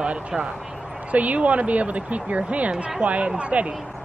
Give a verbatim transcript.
at a trot. So you want to be able to keep your hands quiet and steady.